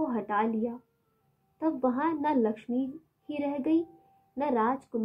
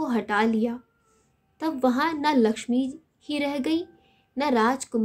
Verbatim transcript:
को हटा लिया। तब वहाँ न लक्ष्मी ही रह गई न राजकुमार